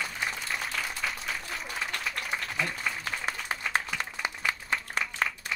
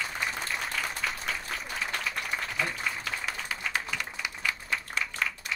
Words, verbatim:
(no speech)